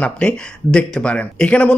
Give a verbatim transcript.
আপনি দেখতে পারেন। এখানে